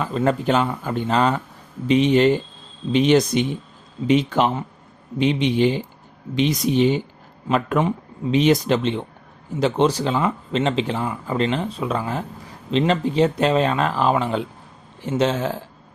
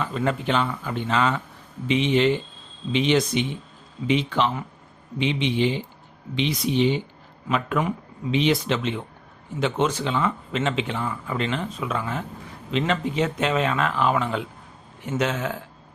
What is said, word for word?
விண்ணப்பிக்கலாம் அப்படின்னா BA, BSc, BCom, BBA, PCA மற்றும் பிஎஸ்டபிள்யூ இந்த கோர்ஸுக்கெல்லாம் விண்ணப்பிக்கலாம் அப்படின்னு சொல்கிறாங்க. விண்ணப்பிக்க தேவையான ஆவணங்கள் இந்த